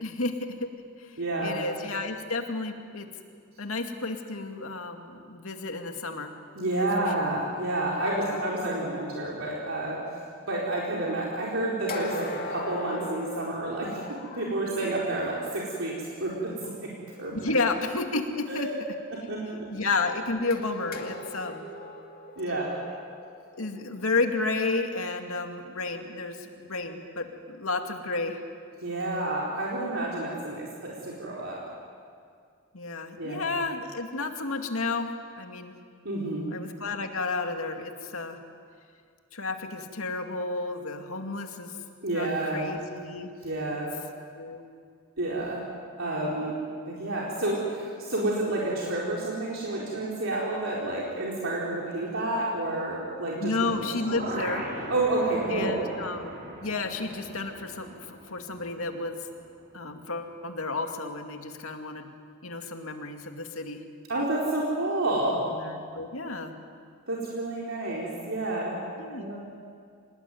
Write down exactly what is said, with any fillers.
It is, yeah, it's definitely it's a nice place to, um, visit in the summer, that's for sure. Yeah, yeah, I was I was talking winter, but, uh but I could ima I heard that there's, like, a couple months in the summer, like, people were staying up there, like, six weeks for the same purpose. Yeah. Yeah, it can be a bummer, it's, um Yeah. is very gray and, um, rain, there's rain, but lots of gray. Yeah, I would imagine that's a nice place to grow up. Yeah, Yeah. yeah, it's not so much now, I mean, Mhm. I was glad I got out of there, it's, uh traffic is terrible, the homeless is drug Yeah. crazy, Yeah. it's Yeah, um, yeah, so so was it, like, a trip or something she went to in Seattle that, like, inspired her to paint that, or, like, just No, she lives there, Oh, okay, and, cool. um yeah, she'd just done it for some f for somebody that was, um, from there also, and they just kinda wanted, you know, some memories of the city. Oh, that's so cool. On there, but yeah. That's really nice, yeah. Yeah.